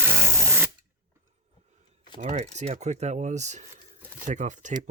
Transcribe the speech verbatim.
All right, see how quick that was? Take off the tape.